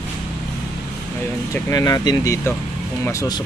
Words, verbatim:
Ngayon check na natin dito kung masusok